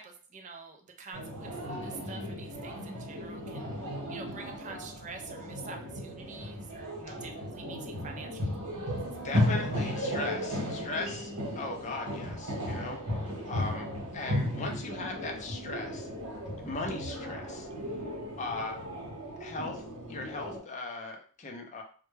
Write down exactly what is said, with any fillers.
you know, the consequences of this stuff or these things in general can, you know, bring upon stress or missed opportunities or, you know, difficulty meeting financial goals? Definitely stress. Stress, oh God, yes, you know. Um, and once you have that stress, money stress, uh, health, your health uh, can uh,